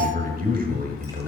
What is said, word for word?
usually